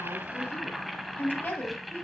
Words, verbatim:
And